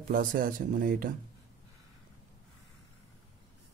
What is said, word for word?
প্লাসে আছে মানে এটা